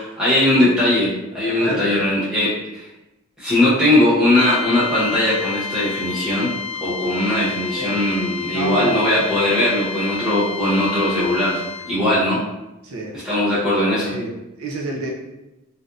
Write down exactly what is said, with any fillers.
Ahí hay un detalle, hay un detalle. Eh, si no tengo una, una pantalla con esta definición o con una definición igual, no voy a poder verlo con otro, con otro celular. Igual, ¿no? Sí. ¿Estamos de acuerdo en eso? Sí. Ese es el tema.